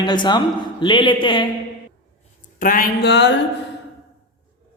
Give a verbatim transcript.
Angles हम ले लेते हैं। ट्राइंगल